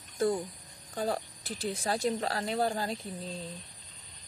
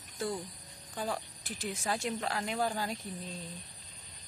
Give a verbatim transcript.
Tuh, kalau di desa cimplokane warnane gini.